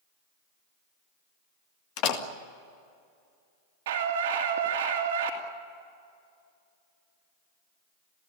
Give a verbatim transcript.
(no speech)